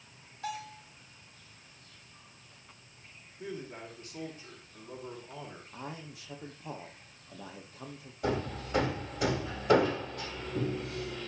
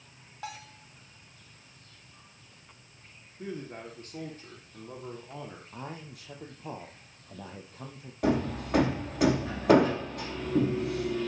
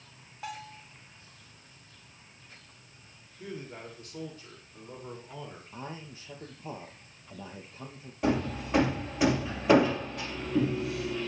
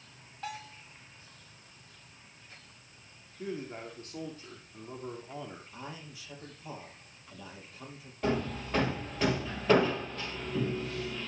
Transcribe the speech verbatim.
Clearly that of the soldier and lover of honor. I am Shepherd Paul, and I have come to...